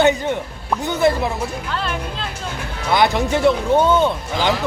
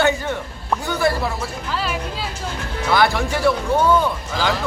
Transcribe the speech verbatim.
사이즈? 무슨 사이즈 말한 거지? 아 그냥 좀. 아 전체적으로? 아, 난 또